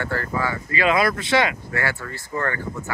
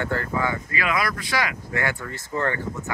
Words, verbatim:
thirty-five. You got one hundred percent. They had to rescore it a couple of times.